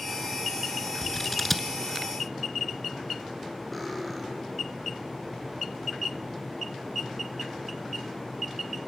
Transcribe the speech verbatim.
(no speech)